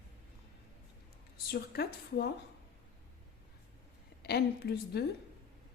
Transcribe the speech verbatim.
sur quatre fois n plus deux